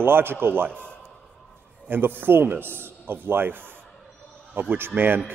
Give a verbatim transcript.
biological life and the fullness of life of which man